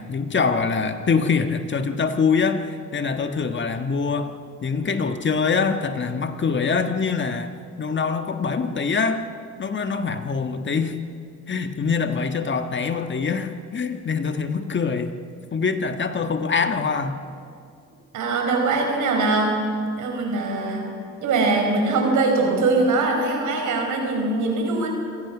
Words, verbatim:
những trò gọi là tiêu khiển á, cho chúng ta vui á, nên là tôi thường gọi là mua những cái đồ chơi á thật là mắc cười á, giống như là đâu đâu nó có bẫy một tí á, nó nó nó hoảng hồn một tí giống như là bẫy cho tò té một tí á nên tôi thấy mắc cười. Không biết là chắc tôi không có ác đâu ha. À, đâu có ác cái nào đâu. Đâu mình à, nhưng mà mình không gây tổn thương cho nó là thấy không ác đâu, nó nhìn nhìn nó vui.